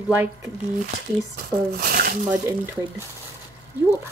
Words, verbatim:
like the taste of mud and twigs, you will